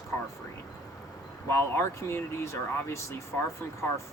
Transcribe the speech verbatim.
car-free. While our communities are obviously far from car-free,